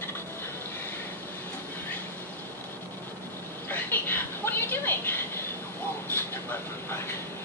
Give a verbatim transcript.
Hey, what are you doing? The wolves took my food back.